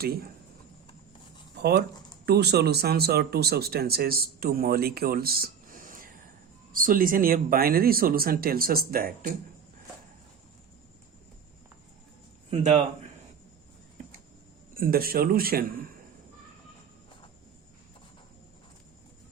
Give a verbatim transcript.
for two solutions or two substances, two molecules. So listen here, binary solution tells us that the the solution